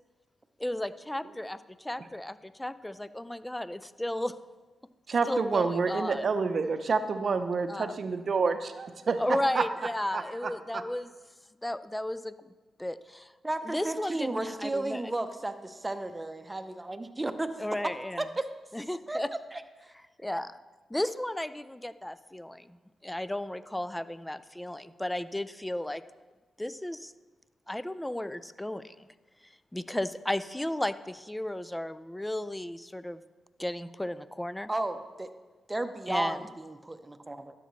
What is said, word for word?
it was like chapter after chapter after chapter. It's like, oh my God, it's still. Chapter still one, we're on. In the elevator. Chapter one, we're uh, touching the door. Right, yeah. It was, that was that that was a bit. Chapter this fifteen, one we're stealing looks at the senator and having arguments. Right, yeah. Yeah. This one, I didn't get that feeling. I don't recall having that feeling, but I did feel like this is, I don't know where it's going, because I feel like the heroes are really sort of getting put in a corner. Oh, they're beyond and, being put in a corner.